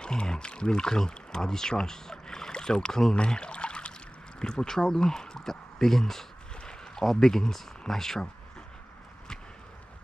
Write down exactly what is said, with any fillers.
Man, really clean. All these trouts, so clean, man. Beautiful trout, dude. Biggins, all biggins. Nice trout.